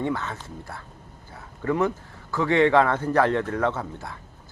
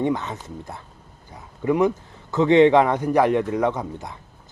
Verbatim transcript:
많습니다. 자, 그러면 거기에 관해서 이제 알려드리려고 합니다.